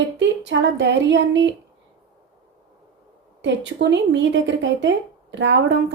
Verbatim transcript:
వ్యక్తి చాలా ధైర్యాన్ని తెచ్చుకొని మీ దగ్గరికి అయితే రావడం